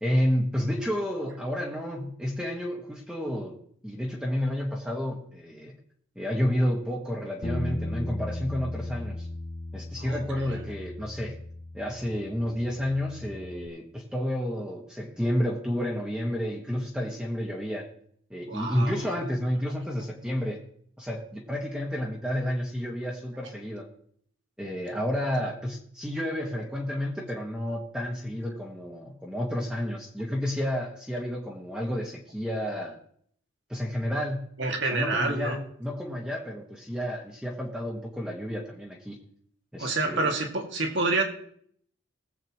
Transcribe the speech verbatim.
En- pues de hecho, ahora no, este año justo, y de hecho también el año pasado eh, eh, ha llovido poco relativamente, ¿no? En comparación con otros años. Este, sí Ok. recuerdo de que, no sé, hace unos diez años, eh, pues todo septiembre, octubre, noviembre, incluso hasta diciembre llovía. Eh, y incluso Wow. antes, ¿no? Incluso antes de septiembre. O sea, prácticamente la mitad del año sí llovía súper seguido. Eh, ahora, pues sí llueve frecuentemente, pero no tan seguido como, como otros años. Yo creo que sí ha, sí ha habido como algo de sequía, pues en general. En O sea, no como general, allá, ¿no? no como allá, pero pues sí ha, sí ha faltado un poco la lluvia también aquí. O sea, pero Este, sí, po- sí podría,